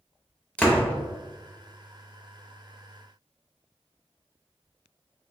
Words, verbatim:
(no speech)